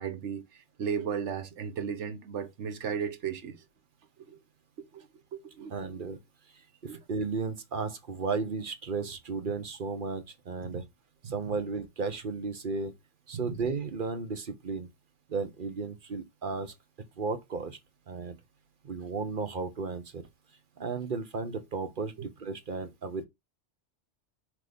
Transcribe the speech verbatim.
might be labeled as intelligent but misguided species. And uh, if aliens ask why we stress students so much, and someone will casually say, so they learn discipline, then aliens will ask, at what cost? And we won't know how to answer. And they'll find the toppers depressed and away.